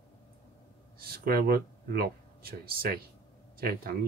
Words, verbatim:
square root 六除四，即係等於